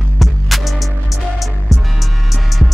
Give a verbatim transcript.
(no speech)